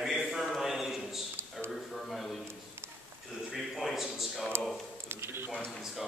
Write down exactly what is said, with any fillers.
I reaffirm my allegiance. I reaffirm my allegiance. To the three points of the Scout Oath. To the three points of the Scout